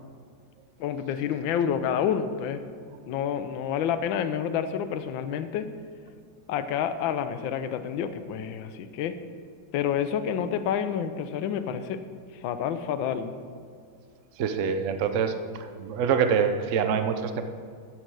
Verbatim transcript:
vamos a decir, un euro cada uno. Entonces, no, no vale la pena, es mejor dárselo personalmente acá a la mesera que te atendió, que pues así que... Pero eso que no te paguen los empresarios me parece fatal, fatal. Sí, sí, entonces, es lo que te decía, ¿no? Hay muchos temas